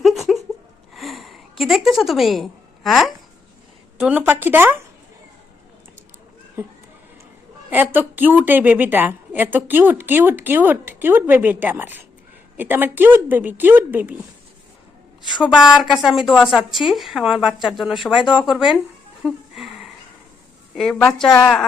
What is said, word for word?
কি দেখতেছো তুমি? হ্যাঁ, টুনু পাখিটা এত কিউট, এই বেবিটা এত cute cute cute cute baby. এটা আমার এটা আমার কিউট বেবি কিউট বেবি। সবার কাছে আমি দোয়া চাচ্ছি আমার বাচ্চার জন্য, সবাই দোয়া করবেন। এই বাচ্চা